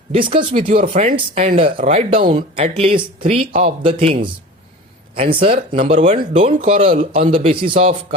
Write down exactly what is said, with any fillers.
Discuss with your friends and write down at least three of the things. Answer number one, don't quarrel on the basis of